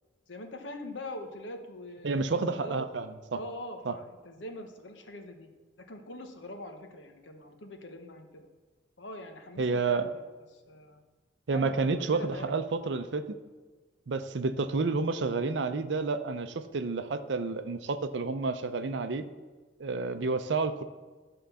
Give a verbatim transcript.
زي ما انت فاهم بقى، اوتيلات هي مش واخده حقها وفنادق. فعلا، صح. اه اه، صح. فانت ازاي ما تستغلش حاجه زي دي؟ ده كان كل استغرابه على فكره، يعني كان على طول بيكلمنا عن كده. اه يعني هي حمسني جدا يعني، بس آه، هي ما بعد ما كانتش الموضوع واخده حقها يتعرف. الفتره اللي فاتت، بس بالتطوير اللي هم شغالين عليه ده، لا انا شفت ال- حتى المخطط اللي هم شغالين عليه، آه، بيوسعوا